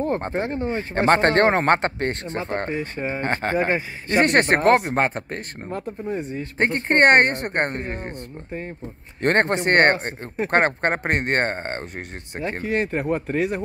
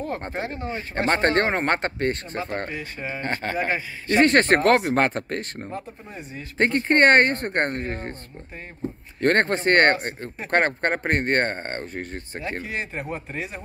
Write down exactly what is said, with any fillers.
Pô, mata pega não, a gente vai É mata-leão ou não? Mata-peixe que é você mata fala. Mata-peixe, é. A gente pega existe esse braço. golpe, mata-peixe, não? Mata-peixe não existe. Tem que criar isso, cara, no jiu-jitsu. Não tem, pô. E onde é que você... Um o, cara, o cara aprender o jiu-jitsu aqui? É aqui, entre a Rua três e a Rua